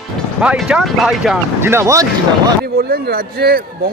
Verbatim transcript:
ভাইজান ভাইজান জিন্দাবাদ জিন্দাবাদ। আপনি বললেন রাজ্যে